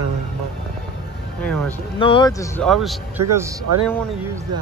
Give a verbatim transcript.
Anyways, no, I just I was because I didn't want to use that.